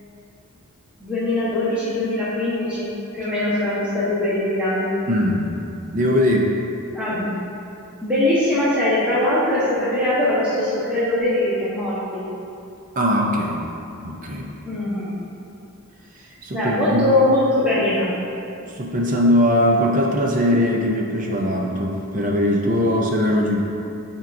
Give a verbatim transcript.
duemiladodici-duemilaquindici, più o meno saranno stati quelli degli anni. Mm, devo vedere. Ah, bellissima serie, tra l'altro è stata creata dallo stesso creatore di Rick and Morty. Ah, ok, ok. Mm. Beh, molto, molto carina. Sto pensando a qualche altra serie che mi è piaciuta tanto, per avere il tuo severo giudizio.